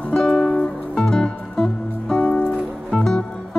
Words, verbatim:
(no speech)